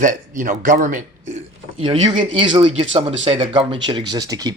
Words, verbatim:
that, you know, government, you know, you can easily get someone to say that government should exist to keep